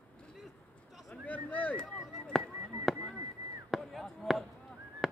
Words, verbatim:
Ranveer